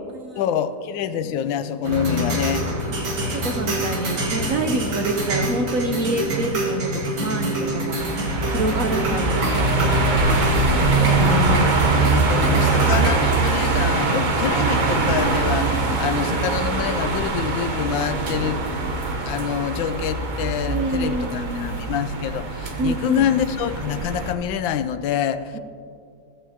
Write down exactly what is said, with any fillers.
そう綺麗ですよね、あそこの海はね。お子さんみたいにダイビングができたら本当に見えてるものとか範囲とかも広がるから。魚の群れがぐるぐるぐるぐる回ってるあの情景ってテレビとかで見ますけど、肉眼でそうなかなか見れないので。